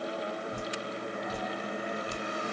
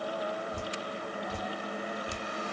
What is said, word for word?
(no speech)